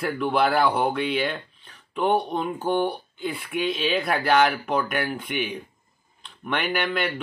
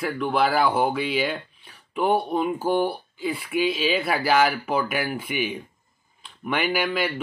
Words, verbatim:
से दोबारा हो गई है, तो उनको इसकी एक हजार पोटेंसी महीने में